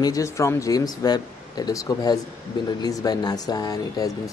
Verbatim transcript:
Images from James Webb Telescope has been released by NASA, and it has been